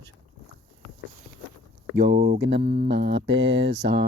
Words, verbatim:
Yoganam Pesa